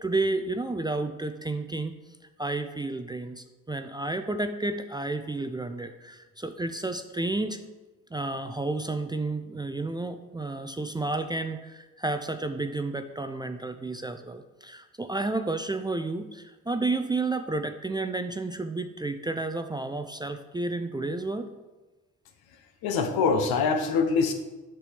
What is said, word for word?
Today, you know, without thinking, I feel drains. When I protect it, I feel grounded. So it's a strange uh, how something, uh, you know, uh, so small can have such a big impact on mental peace as well. So I have a question for you. Uh, do you feel that protecting attention should be treated as a form of self care in today's world? Yes, of course. I absolutely